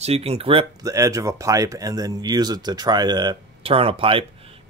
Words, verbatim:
So you can grip the edge of a pipe and then use it to try to turn a pipe.